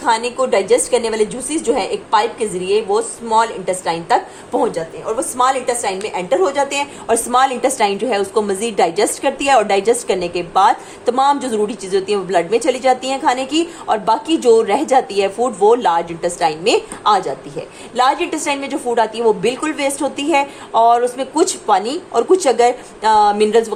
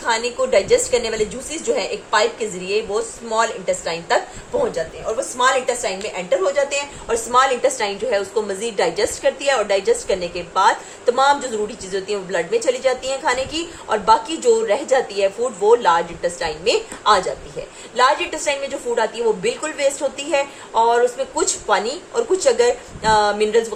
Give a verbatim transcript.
खाने को डाइजेस्ट करने वाले जूसेस जो है एक पाइप के जरिए वो स्मॉल इंटेस्टाइन तक पहुंच जाते हैं और वो स्मॉल इंटेस्टाइन में एंटर हो जाते हैं और स्मॉल इंटेस्टाइन जो है उसको मजीद डाइजेस्ट करती है और डाइजेस्ट करने के बाद तमाम जो जरूरी चीजें होती हैं वो ब्लड में चली जाती हैं खाने की और बाकी जो रह जाती है फूड वो लार्ज इंटेस्टाइन में आ जाती है। लार्ज इंटेस्टाइन में जो फूड आती है वो बिल्कुल वेस्ट होती है और उसमें कुछ पानी और कुछ अगर मिनरल्स